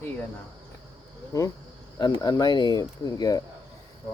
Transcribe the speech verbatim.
ที่แล้วนะอันอันไม่นี่เพิ่งจะ